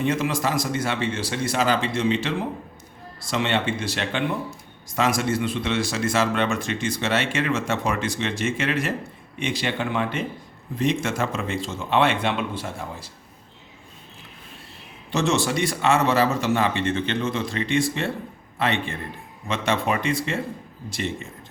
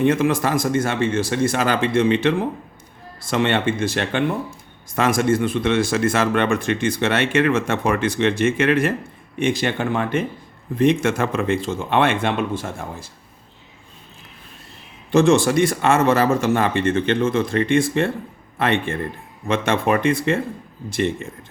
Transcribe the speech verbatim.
અહીંયા તમને સ્થાન સદિશ આપી દીધો, સદિશ આર આપી દીધો મીટરમાં, સમય આપી દીધો સેકન્ડમાં. સ્થાન સદિશનું સૂત્ર છે સદિશ આર બરાબર થ્રી ટી સ્ક્વેર આઈ કેરેટ વત્તા ફોર ટી સ્ક્વેર જે કેરેટ છે. એક સેકન્ડ માટે વેગ તથા પ્રવેગ શોધો. આવા એક્ઝામ્પલ પૂછાતા હોય છે. તો જો સદિશ આર બરાબર તમને આપી દીધું કેટલું, તો થ્રી ટી સ્ક્વેર આઈ કેરેટ વત્તા ફોર ટી સ્ક્વેર જે કેરેટ.